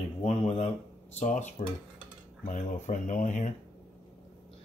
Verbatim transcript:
One without sauce for my little friend Noah here.